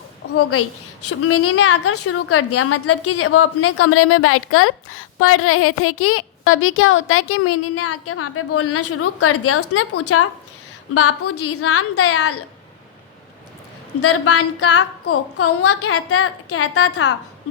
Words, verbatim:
हो गई। मिनी ने आकर शुरू कर दिया, मतलब कि वो अपने कमरे में बैठकर पढ़ रहे थे कि तभी क्या होता है कि मिनी ने आके वहाँ पे बोलना शुरू कर दिया। उसने पूछा, बापूजी, रामदयाल दरबानका को कौआ कहता कहता था